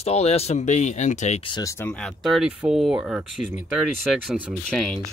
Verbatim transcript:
Installed S M B intake system at thirty-four, or excuse me, thirty-six and some change.